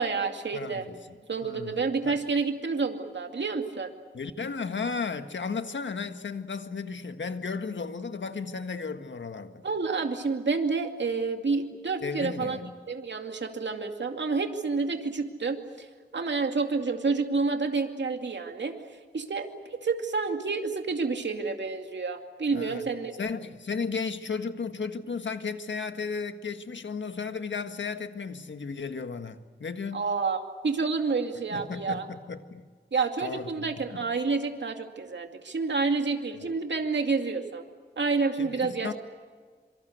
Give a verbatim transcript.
ya şeyde Karadeniz'e. Zonguldak'ta. Ben Hmm, birkaç kere gittim Zonguldak'a biliyor musun? öyle mi? Ha, ki anlatsana. Ne- Sen nasıl ne düşünüyorsun? Ben gördüm Zonguldak'ta da bakayım sen ne gördün oralarda. Vallahi abi şimdi ben de e, bir dört kere Sevdin mi falan yani? gittim yanlış hatırlamıyorsam ama hepsinde de küçüktüm. Ama yani çok da küçüğüm. Çocukluğuma da denk geldi yani. İşte bir tık sanki sıkıcı bir şehre benziyor. Bilmiyorum Ha, sen ne sen düşünüyorsun? senin genç çocukluğun çocukluğun sanki hep seyahat ederek geçmiş. Ondan sonra da bir daha da seyahat etmemişsin gibi geliyor bana. Ne diyorsun? Aa, hiç olur mu öyle şey abi ya? Ya Tamam, çocukluğumdayken tamam. ailecek daha çok gezerdik. Şimdi ailecek değil. Şimdi ben ne geziyorsam. Ailem şimdi Şimdi biraz yaş. İstanbul